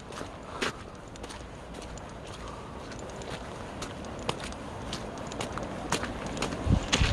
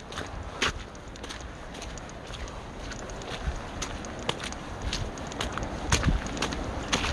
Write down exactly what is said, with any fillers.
(no speech)